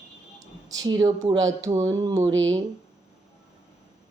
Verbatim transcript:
চিরপুরাতন মোড়ে